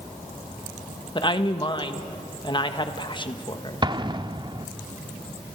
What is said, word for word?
But I knew mine, and I had a passion for her.